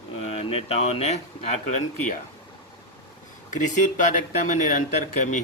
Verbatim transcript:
नेताओं ने आकलन किया। कृषि उत्पादकता में निरंतर कमी